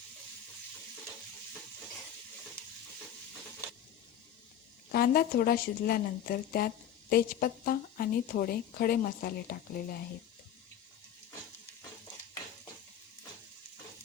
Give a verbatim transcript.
कांदा थोडा शिजल्यानंतर त्यात तेजपत्ता आणि थोडे खडे मसाले टाकलेले आहेत.